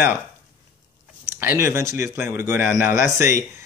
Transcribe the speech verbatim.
Now, I knew eventually he was playing with a go down. Now, let's say